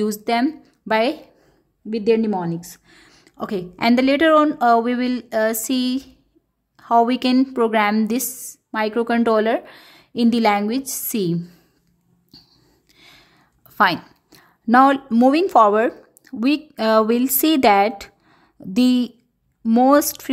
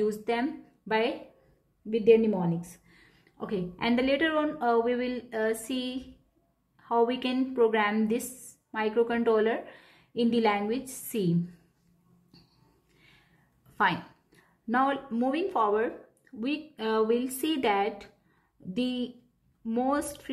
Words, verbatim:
use them by with their mnemonics. Okay, and then later on uh, we will uh, see how we can program this microcontroller in the language C. Fine. Now moving forward, we uh, will see that the most